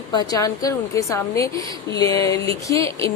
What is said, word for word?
पहचान कर उनके सामने लिखिए।